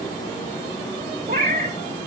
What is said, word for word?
(no speech)